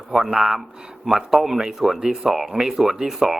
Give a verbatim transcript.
พอน้ำมาต้มในส่วนที่สองในส่วนที่สอง